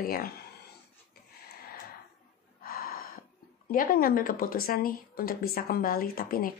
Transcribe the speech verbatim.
Ya. Dia akan ngambil keputusan nih untuk bisa kembali, tapi nekat.